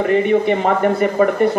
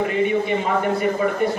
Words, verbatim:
radio के माध्यम से पढ़ते